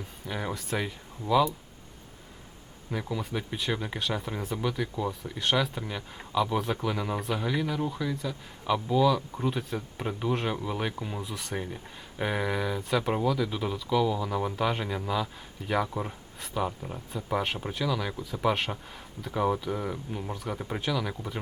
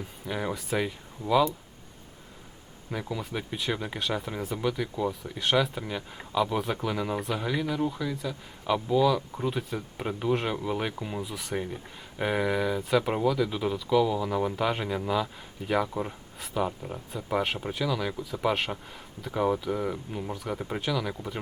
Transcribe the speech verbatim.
ось цей вал, на якому сидять підшипники шестерня, забитий косо. І шестерня або заклинена взагалі не рухається, або крутиться при дуже великому зусиллі. Це приводить до додаткового навантаження на якор стартера. Це перша причина, на яку це перша така от, ну, можна сказати, причина, на яку потрібно